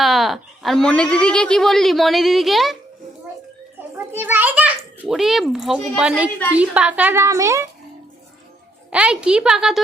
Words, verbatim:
আর মনে দিদিকে কি বললি? মনে দিদিকে ওরে ভগবানে কি পাকা রামে, এই কি পাকা?